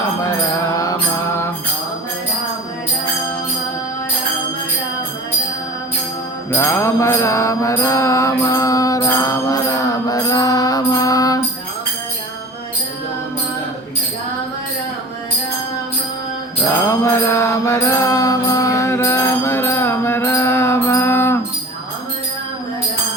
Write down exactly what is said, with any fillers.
Ram Ram Ram Ram Ram Ram Ram Ram Ram Ram Ram Ram Ram Ram